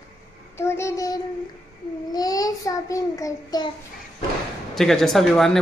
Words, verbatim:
थोड़ी देर में शॉपिंग करते हैं। ठीक है, जैसा विवान ने